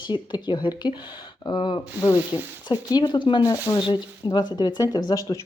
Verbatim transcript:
ці такі огірки е, великі. Це ківі тут в мене лежить двадцять дев'ять центів за штучку.